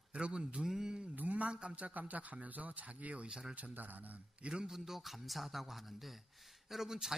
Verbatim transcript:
여러분 눈, 눈만 깜짝깜짝 하면서 자기의 의사를 전달하는 이런 분도 감사하다고 하는데 여러분